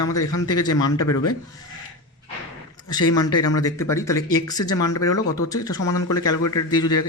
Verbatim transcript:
আমাদের এখান থেকে যে মানটা বেরোবে সেই মানটা এটা আমরা দেখতে পারি। তাহলে এক্সের যে মানটা বেরোলো কত হচ্ছে, এটা সমাধান করলে ক্যালকুলেটর দিয়ে যদি